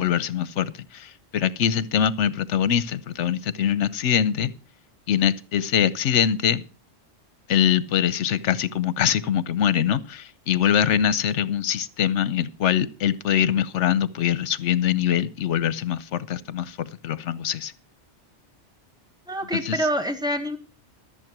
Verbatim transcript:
volverse más fuerte. Pero aquí es el tema con el protagonista. El protagonista tiene un accidente y en ese accidente él podría decirse casi como, casi como que muere, ¿no? Y vuelve a renacer en un sistema en el cual él puede ir mejorando, puede ir subiendo de nivel y volverse más fuerte, hasta más fuerte que los rangos S. Ah, ok, entonces, pero ese anime